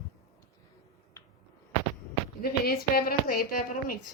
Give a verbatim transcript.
ഇത് ഫിനിഷ് പേപ്പറും ക്രേപ്പ് പേപ്പറും മിക്സ്